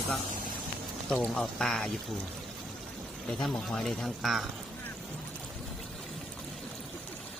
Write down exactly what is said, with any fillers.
ก็ตรงเอาตาอยู่ปูได้ทั้งหมกหอยได้ทั้งกา